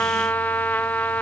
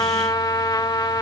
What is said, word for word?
(no speech)